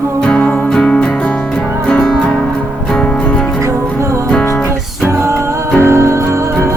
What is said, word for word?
(no speech)